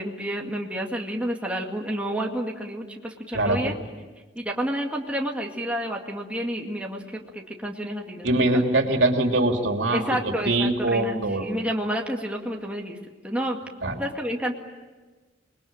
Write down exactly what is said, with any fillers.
envíe- me envías el link donde está el álbum, el nuevo álbum de Kali Uchis para escucharlo Claro. bien. Y ya cuando nos encontremos, ahí sí la debatimos bien y miramos qué, qué, qué canciones así nos Y mira, gustan. ¿qué, qué canción te gustó más? El Exacto, exacto, cortico, Reina. Sí, me todo. llamó más la atención lo que me- tú me dijiste. Entonces, no, sabes Claro. que me encanta.